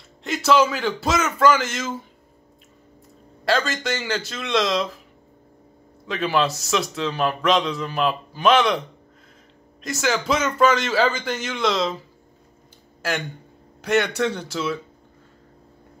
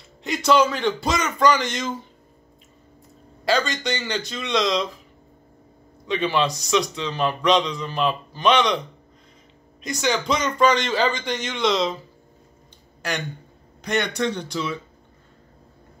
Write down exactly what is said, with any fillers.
He told me to put in front of you everything that you love. Look at my sister and my brothers and my mother. He said, put in front of you everything you love and pay attention to it